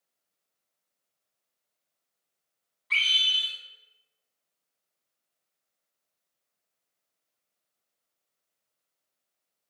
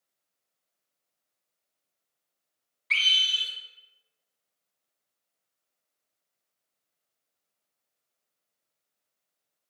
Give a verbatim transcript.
(no speech)